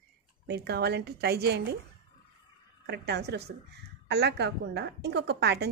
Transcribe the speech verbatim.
మీరు కావాలంటే ట్రై చేయండి, కరెక్ట్ ఆన్సర్ వస్తుంది. అలా కాకుండా ఇంకొక ప్యాటర్న్